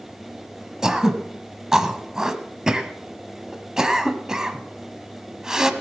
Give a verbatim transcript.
(no speech)